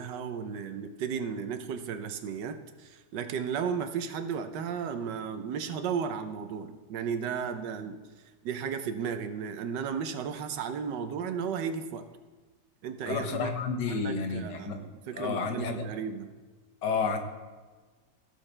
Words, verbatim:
ونبتدي ندخل في الرسميات. لكن لو ما فيش حد وقتها ما مش هدور على الموضوع، يعني ده ده دي حاجة في دماغي ان ان انا مش هروح اسعى للموضوع، ان هو هيجي في وقته. انت انا ايه بصراحه عندك عندي عندك يعني آه، م- فكرة اه عندي مختلفة حاجه. تقريبا؟ اه